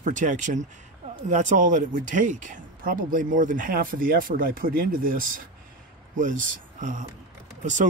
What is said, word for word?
protection. Uh, that's all that it would take. Probably more than half of the effort I put into this was uh, associated